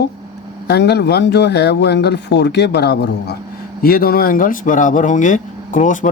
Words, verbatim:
Angle one जो है वो एंगल फोर के बराबर होगा। ये दोनों एंगल्स बराबर होंगे, क्रॉस